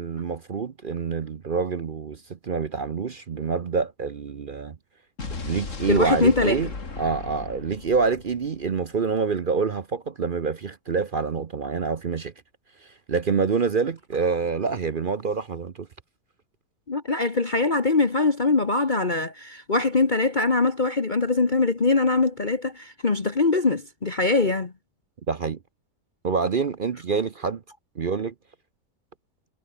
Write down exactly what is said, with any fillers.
المفروض ان الراجل والست ما بيتعاملوش بمبدأ ال ليك ايه واحد اتنين وعليك تلاتة. ايه. اه اه ليك ايه وعليك ايه، دي المفروض ان هما بيلجأوا لها فقط لما يبقى في اختلاف على نقطة معينة او في مشاكل. لكن ما دون ذلك آه لا، هي بالمودة والرحمة زي ما انت قلت. لا لا، في الحياة العادية ما ينفعش نتعامل مع بعض على واحد اتنين تلاتة. أنا عملت واحد يبقى أنت لازم تعمل اتنين، أنا عملت تلاتة. احنا مش داخلين بيزنس، دي حياة يعني. ده حقيقي. وبعدين انت جايلك حد بيقولك